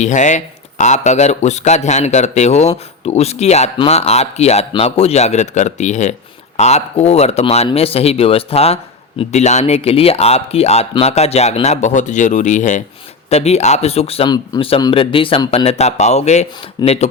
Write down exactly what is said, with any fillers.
है, आप अगर उसका ध्यान करते हो तो उसकी आत्मा आपकी आत्मा को जागृत करती है। आपको वर्तमान में सही व्यवस्था दिलाने के लिए आपकी आत्मा का जागना बहुत ज़रूरी है, तभी आप सुख समृद्धि संपन्नता पाओगे। नहीं तो